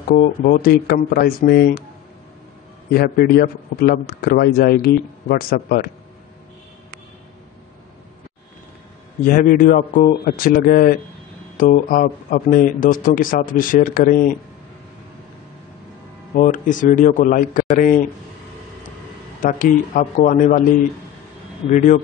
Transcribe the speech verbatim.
को बहुत ही कम प्राइस में यह पीडीएफ उपलब्ध करवाई जाएगी व्हाट्सएप पर। यह वीडियो आपको अच्छी लगे तो आप अपने दोस्तों के साथ भी शेयर करें और इस वीडियो को लाइक करें ताकि आपको आने वाली वीडियो